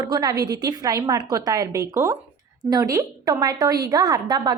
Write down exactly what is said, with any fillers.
ನಾವು ಈ ರೀತಿ ಫ್ರೈ ಮಾಡ್ಕೋತಾ ಇರಬೇಕು. ನೋಡಿ ಟೊಮ್ಯಾಟೊ ಈಗ ಅರ್ಧ ಭಾಗ